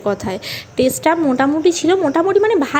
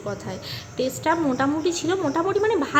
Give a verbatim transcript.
কথায় টেস্টটা মোটামুটি ছিল, মোটামুটি মানে